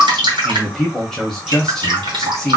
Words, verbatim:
and the people chose just to succeed.